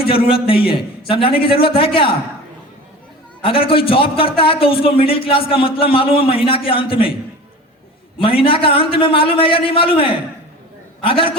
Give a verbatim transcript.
जरूरत नहीं है। समझाने की जरूरत है क्या? अगर कोई जॉब करता है तो उसको मिडिल क्लास का मतलब मालूम है महीना के अंत में, महीना का अंत में मालूम है या नहीं मालूम है? अगर